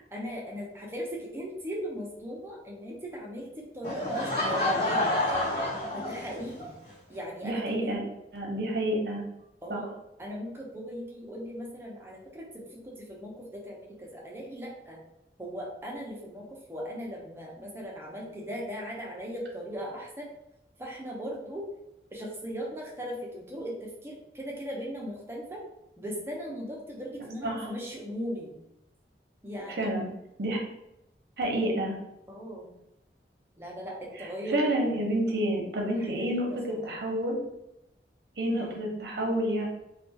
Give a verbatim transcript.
أنا أنا هتلاقي نفسِك أنتِ اللي مصدومة إن أنتِ اتعاملتِ بطريقة مش طبيعية، فده حقيقي، يعني دي أنا حقيقة، ممكن آه، دي حقيقة، صح. آه، أنا ممكن بابا ييجي يقول لي مثلًا على فكرة أنتِ المفروض كنتِ في الموقف ده تعملي كذا، ألاقي لأ، هو أنا اللي في الموقف، وأنا لمّا مثلًا عملت ده، ده عاد عليَّ بطريقة أحسن، فإحنا برضه شخصياتنا اختلفت وطرق التفكير كده، كده بيننا مختلفة، بس أنا نضجت لدرجة إن أنا أعرف صح، أمشّي أموري، يعني فعلًا، دي حقيقة. آه، لا، لا، لأ، التغيُّر فعلًا يا بنتي، طَب كل أنتِ حاجة إيه فيه نقطة بتبقى صعبة. التحوّل إيه نقطة إمم. التحوّل